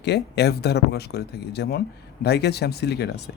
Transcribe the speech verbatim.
K F দ্বারা প্রকাশ করে থাকি। যেমন ডাইক্যালসিয়াম সিলিকেট আছে,